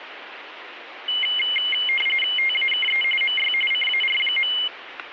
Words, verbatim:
(no speech)